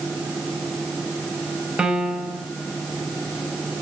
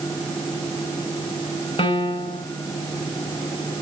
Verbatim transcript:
(no speech)